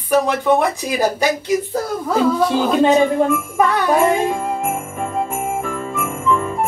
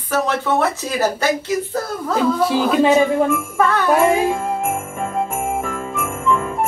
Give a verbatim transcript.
so much for watching, and thank you so much. Thank you. Good night, everyone. Bye. Bye.